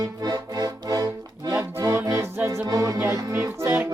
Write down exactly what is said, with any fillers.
Як дзвони задзвонять, ми в церкві